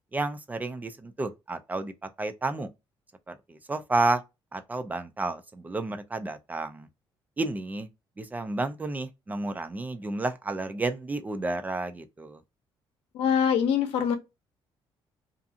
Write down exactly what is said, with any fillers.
yang sering disentuh atau dipakai tamu, seperti sofa atau bantal sebelum mereka datang. Ini bisa membantu nih mengurangi jumlah alergen di udara gitu. Wah, ini informasi